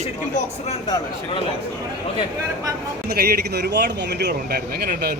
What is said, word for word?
ശരിക്കും ബോക്സർ കണ്ടാണ് കൈയടിക്കുന്ന ഒരുപാട് മൊമെന്റുകൾ ഉണ്ടായിരുന്നു. എങ്ങനെ ഉണ്ടായിരുന്നു?